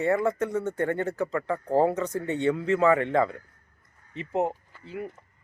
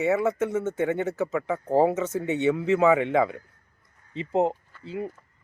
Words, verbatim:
കേരളത്തിൽ നിന്ന് തിരഞ്ഞെടുക്കപ്പെട്ട കോൺഗ്രസിൻ്റെ എം പിമാരെല്ലാവരും ഇപ്പോൾ